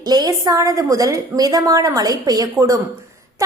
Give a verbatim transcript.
லேசானது முதல் மிதமான மழை பெய்யக்கூடும்.